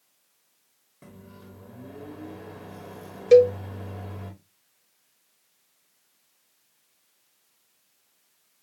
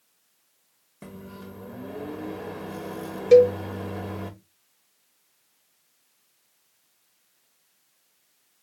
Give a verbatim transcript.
(no speech)